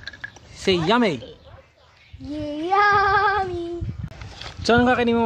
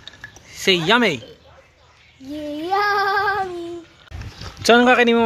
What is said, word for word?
Say yummy. Yummy. So, anong kakainin mo?